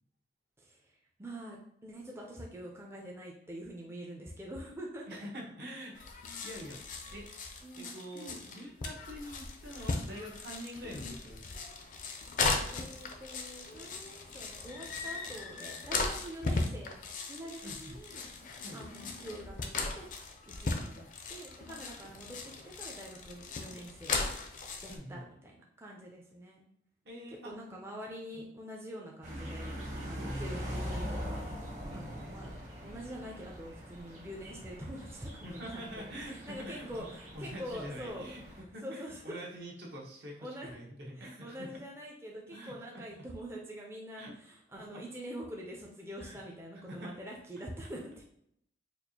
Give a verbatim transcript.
まあ、ね、ちょっと後先を考えてないっていう風にも言えるんですけど。いやいや、え、えっと、住宅に行ったのは大学さんねんぐらいの時ですか？えーと、終わった後で、大学よねん生になりますね。あの、家が戻ってきて、カナダから戻ってきてから大学よねん生やったみたいな感じですね。えー、結構なんか周り同じような感じで、同じじゃないけど、あと普通に留年してる友達とかもいたんで、なんか結構、結構そう、そうそうそう、同じにちょっとしてほしくないんで、同じじゃないけど、結構仲いい友達がみんなあのいちねん遅れで卒業したみたいなこともあってラッキーだったなって。